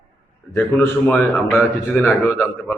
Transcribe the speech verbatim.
যে কোনো সময় আমরা কিছুদিন আগেও জানতে পারলাম